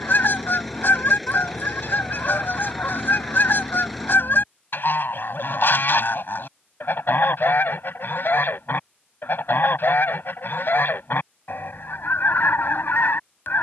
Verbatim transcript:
(no speech)